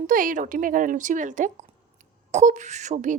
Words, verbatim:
কিন্তু এই রুটি মেকারে লুচি বেলতে খুব সুবিধা।